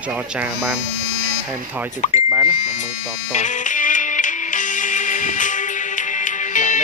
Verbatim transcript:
cho trà ban thêm thoi trực tiếp bán mà mưa to to